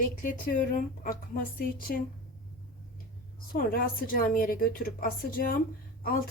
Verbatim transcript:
bekletiyorum akması için. Sonra asacağım yere götürüp asacağım. Alt